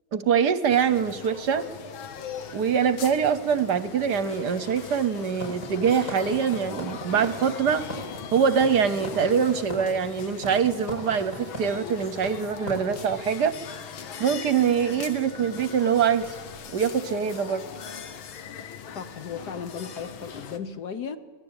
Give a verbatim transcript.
كويسة يعني مش وحشة. وانا بتهيألي اصلا بعد كده يعني انا شايفة ان الاتجاه حاليا يعني بعد فترة هو ده يعني تقريبا مش هيبقى يعني اللي مش عايز يروح بقى يبقى فيه اختيارات، اللي مش عايز يروح المدرسة او حاجة ممكن يدرس من البيت اللي هو عايزه وياخد شهادة برضه. صح، هو فعلا ده اللي هيحصل قدام شويه.